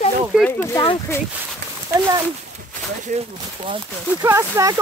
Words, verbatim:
Down no, Creek, right but here. Down Creek. And then right here, we crossed back